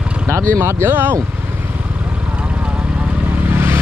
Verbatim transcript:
Làm gì mệt dữ không?